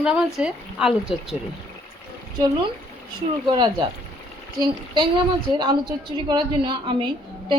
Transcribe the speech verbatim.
ট্যাংরা মাছে আলু চচ্চড়ি। চলুন শুরু করা যাক। ট্যাংরা মাছের আলু চচ্চড়ি করার জন্য আমি